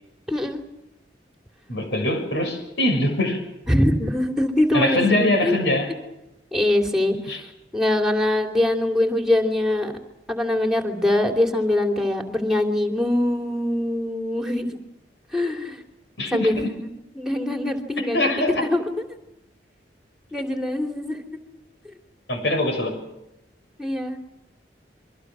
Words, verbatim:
Mhm. Berteduh terus tidur. Itu Enak mana saja sih? ya, enak saja. Iya sih. Nggak, karena dia nungguin hujannya apa namanya reda, dia sambilan kayak bernyanyi mu sambil nggak nggak ngerti nggak ngerti kenapa nggak jelas. Hampir aku kesel. Iya.